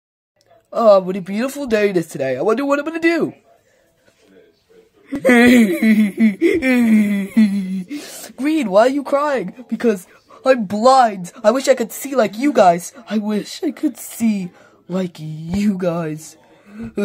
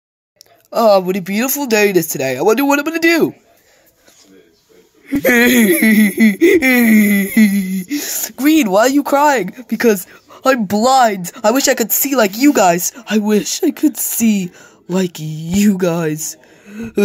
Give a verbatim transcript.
Oh, what a beautiful day it is today. I wonder what I'm gonna do. Green, why are you crying? Because I'm blind. I wish I could see like you guys. I wish I could see like you guys.